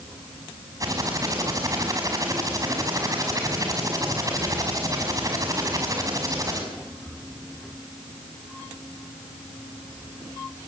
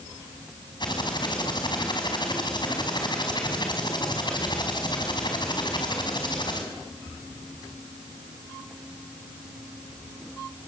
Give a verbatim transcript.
(no speech)